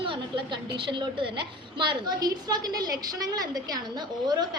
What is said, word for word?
എന്ന് പറഞ്ഞിട്ടുള്ള കണ്ടീഷനിലോട്ട് തന്നെ മാറുന്നു. ഹീറ്റ് സ്ട്രോക്കിൻ്റെ ലക്ഷണങ്ങൾ എന്തൊക്കെയാണെന്ന് ഓരോ